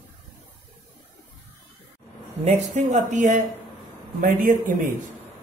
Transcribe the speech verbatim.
Next thing आती है my dear image.